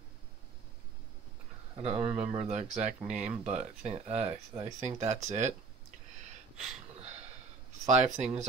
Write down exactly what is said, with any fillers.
I don't remember the exact name, but I think, uh, I think that's it. Five things